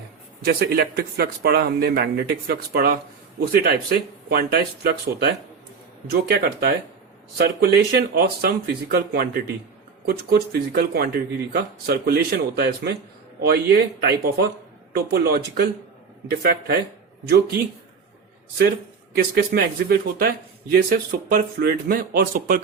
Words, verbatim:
जैसे electric flux पढ़ा हमने, मैग्नेटिक फ्लक्स पढ़ा, उसी टाइप से क्वांटाइज्ड फ्लक्स होता है जो क्या करता है, circulation of some physical quantity, कुछ कुछ फिजिकल क्वांटिटी का सर्कुलेशन होता है इसमें, और ये type of a topological defect है जो कि सिर्फ किस किस में एग्जिबिट होता है, ये सिर्फ सुपर फ्लूइड में और सुपर